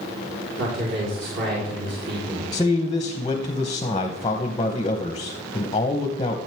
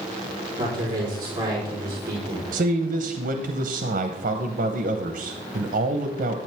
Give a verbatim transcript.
Much of it sprang to his feet. Saying this, he went to the side, followed by the others, and all looked out